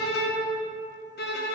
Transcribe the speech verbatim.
(no speech)